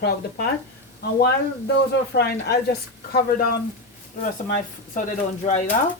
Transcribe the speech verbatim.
throughout the pot. And while those are frying, I'll just cover down the rest of my, so they don't dry it out.